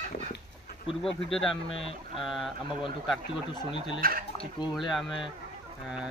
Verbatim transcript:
पूर्व भिडियो आम आम बंधु कार्तिक शुणी कि कौ भाई आम